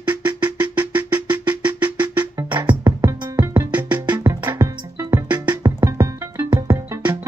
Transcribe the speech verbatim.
(no speech)